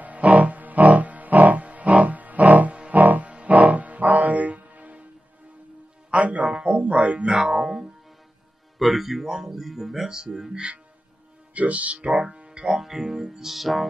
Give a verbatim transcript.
Hi. I'm not home right now, but if you want to leave a message, just start talking at the sound.